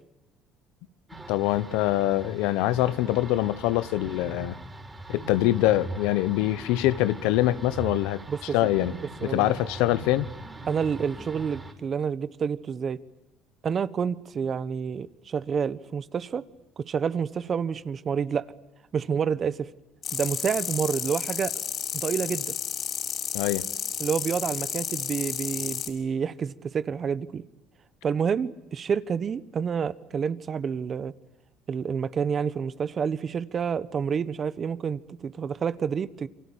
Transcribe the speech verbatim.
طب هو انت يعني عايز اعرف انت برضو لما تخلص ال- التدريب ده، يعني بي في شركة بتكلمك مثلا ولا بص يا هتشتغل، سيدي، يعني بص اقول بتبقى لك. عارف هتشتغل فين؟ انا ال- الشغل اللي انا جبته ده جبته ازاي؟ انا كنت يعني شغال في مستشفى. كنت شغال في مستشفى، مش مش مريض، لا مش ممرض، اسف. ده مساعد ممرض، اللي هو حاجه ضئيله جدا. ايوه. اللي هو بيقعد على المكاتب، بي بي بيحجز التذاكر والحاجات دي كلها. فالمهم الشركه دي، انا كلمت صاحب ال- ال- المكان يعني في المستشفى، قال لي في شركه تمريض مش عارف ايه، ممكن ت- تدخلك تدريب،